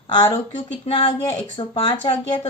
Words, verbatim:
R O Q कितना आ गया, एक सौ पाँच आ गया। तो